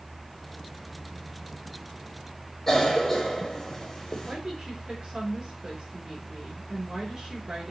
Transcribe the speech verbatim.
Why did she fix on this place to meet me, and why does she write